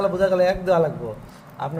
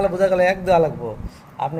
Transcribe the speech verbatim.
বোঝা গেল এক দেওয়া লাগবো আপনি